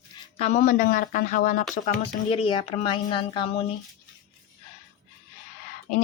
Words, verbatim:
Kamu mendengarkan hawa nafsu kamu sendiri ya, permainan kamu nih.